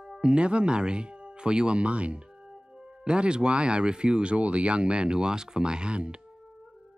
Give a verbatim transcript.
Never marry, for you are mine. That is why I refuse all the young men who ask for my hand.